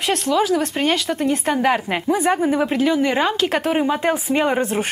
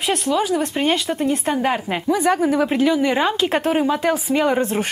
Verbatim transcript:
Вообще сложно воспринять что-то нестандартное. Мы загнаны в определенные рамки, которые Mattel смело разрушает.